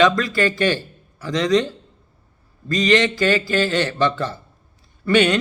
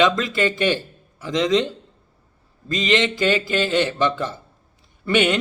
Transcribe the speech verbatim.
double K K അതായത് B A K K A ബക്ക മീൻ